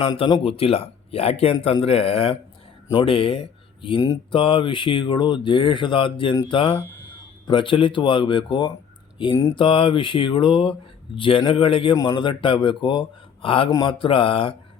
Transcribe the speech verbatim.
ಅಂತಲೂ ಗೊತ್ತಿಲ್ಲ. ಯಾಕೆ ಅಂತಂದರೆ ನೋಡಿ, ಇಂಥ ವಿಷಯಗಳು ದೇಶದಾದ್ಯಂತ ಪ್ರಚಲಿತವಾಗಬೇಕು, ಇಂಥ ವಿಷಯಗಳು ಜನಗಳಿಗೆ ಮನದಟ್ಟಾಗಬೇಕು. ಆಗ ಮಾತ್ರ